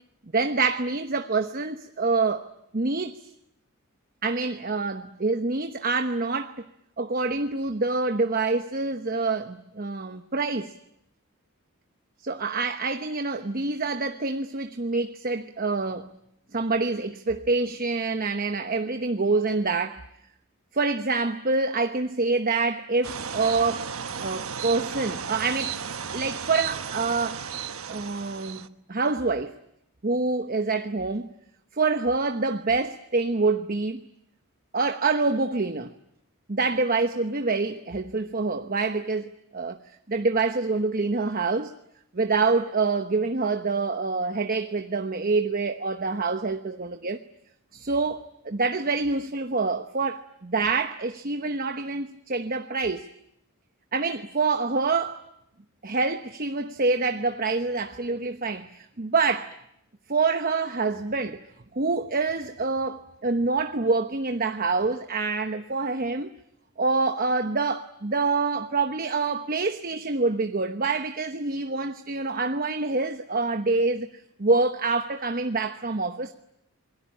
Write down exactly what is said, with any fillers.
then that means a person's uh, needs, I mean, uh, his needs are not according to the device's uh, um, price. So I, I think, you know, these are the things which makes it uh, somebody's expectation, and then everything goes in that. For example, I can say that if a, a person, uh, I mean, like for a uh, um, housewife who is at home, for her the best thing would be a, a robo cleaner. That device would be very helpful for her. Why? Because uh, the device is going to clean her house without uh, giving her the uh, headache with the maid way, or the house help is going to give. So that is very useful for her. For that, she will not even check the price. I mean, for her help, she would say that the price is absolutely fine. But for her husband, who is uh, uh, not working in the house, and for him, or uh, the the probably a PlayStation would be good. Why? Because he wants to, you know, unwind his uh, days work after coming back from office.